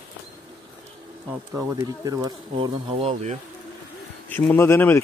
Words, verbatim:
Altta hava delikleri var. Oradan hava alıyor. Şimdi bununla denemedik.